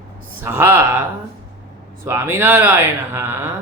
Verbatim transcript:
सः स्वामिनारायणः